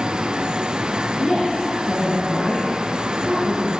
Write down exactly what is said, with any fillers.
Yes, said the boy. That was a